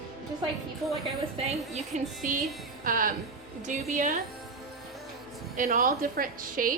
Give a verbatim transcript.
just like people, like I was saying, you can see um, dubia in all different shapes.